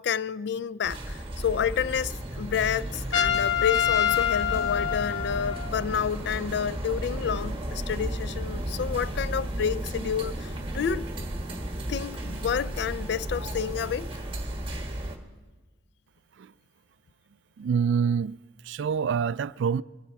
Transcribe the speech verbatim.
can being back. So alternate breaks and uh, breaks also help avoid and uh, burnout and uh, during long study session. So what kind of break schedule do you think work and best of staying away? Mm, so uh, the problem